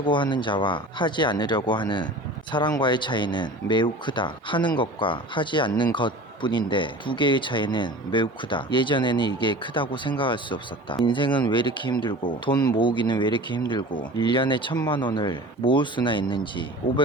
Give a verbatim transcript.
하려고 하는 자와 하지 않으려고 하는 사랑과의 차이는 매우 크다. 하는 것과 하지 않는 것 뿐인데 두 개의 차이는 매우 크다. 예전에는 이게 크다고 생각할 수 없었다. 인생은 왜 이렇게 힘들고 돈 모으기는 왜 이렇게 힘들고 일 년에 천만 원을 모을 수나 있는지, 오백